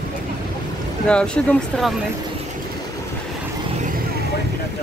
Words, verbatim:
Да, вообще дом странный.